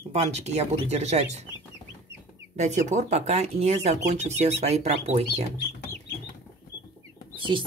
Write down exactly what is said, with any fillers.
Баночки я буду держать до тех пор, пока не закончу все свои пропойки.